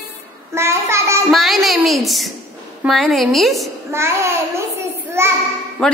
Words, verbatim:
My father. My name is. My name is. My name is Islam. What